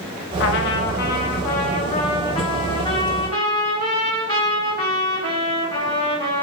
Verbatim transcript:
(no speech)